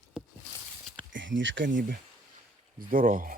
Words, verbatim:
Ніжка ніби здорова.